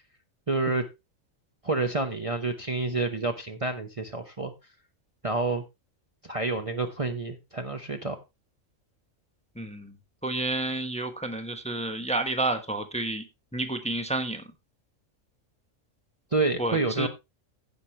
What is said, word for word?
就是或者像你一样，就听一些比较平淡的一些小说，然后才有那个困意，才能睡着。嗯，抽烟也有可能就是压力大的时候对尼古丁上瘾了。对，会有这种